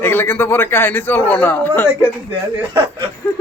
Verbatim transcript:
এগুলা কিন্তু পরে কাহিনী চলবো না।